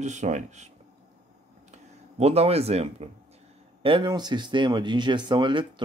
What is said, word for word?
condições. Vou dar um exemplo. Ela é um sistema de injeção eletrônica.